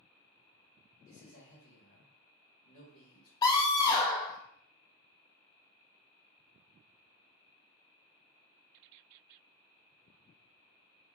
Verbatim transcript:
This is a heavier. Nobody hates.